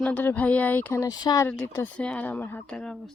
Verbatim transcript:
আপনাদের ভাইয়া এখানে সার দিতেছে আর আমার হাতের অবস্থা